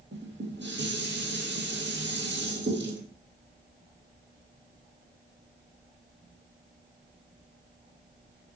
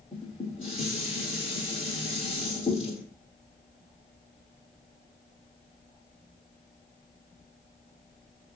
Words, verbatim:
(no speech)